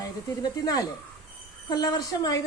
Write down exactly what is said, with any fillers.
രണ്ടായിരത്തി ഇരുപത്തിനാല് കൊല്ലവർഷം